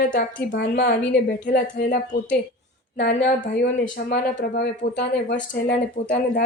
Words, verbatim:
તાપથી ભાનમાં આવીને બેઠેલા થયેલા પોતે નાના ભાઈઓને ક્ષમાના પ્રભાવે પોતાને વશ થયેલાને પોતાને દાસ